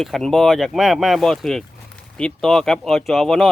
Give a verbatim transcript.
ขันบออยากมามาบอถือติดต่อกับอจวน